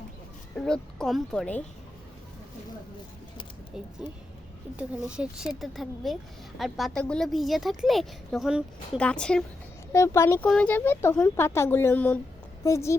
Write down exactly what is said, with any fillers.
রোদ কম পড়ে, এই যে একটুখানি সেটা থাকবে। আর পাতাগুলো ভিজে থাকলে যখন গাছের পানি কমে যাবে তখন পাতাগুলোর মধ্যে যে